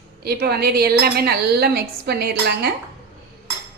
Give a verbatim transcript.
இப்போ வந்து இது எல்லாமே நல்லா மிக்ஸ் பண்ணிடலாங்க.